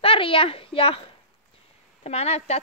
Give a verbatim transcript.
väriä ja tämä näyttää